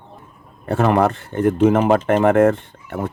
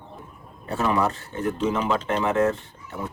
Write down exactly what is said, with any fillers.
এখন আমার এই যে দুই নম্বর টাইমারের এবং